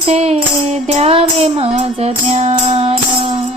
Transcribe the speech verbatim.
ते द्यावे माझ ज्ञान.